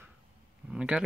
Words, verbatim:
We gotta